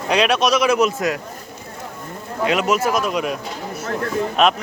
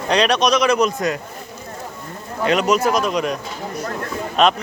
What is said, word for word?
এটা কত করে বলছে? এগুলো বলছে কত করে আপনি?